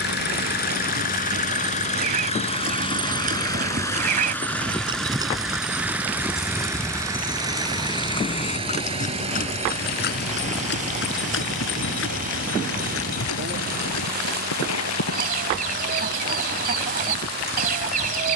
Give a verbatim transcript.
(no speech)